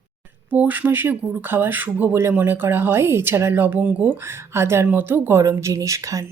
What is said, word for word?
পৌষ মাসে গুড় খাওয়া শুভ বলে মনে করা হয়। এছাড়া লবঙ্গ, আদার মতো গরম জিনিস খান।